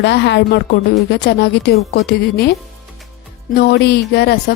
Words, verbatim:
Add ಮಾಡಿಕೊಂಡು ಈಗ ಚೆನ್ನಾಗಿ ತಿರುಗ್ಕೊತಿದ್ದೀನಿ ನೋಡಿ. ಈಗ ರಸಂ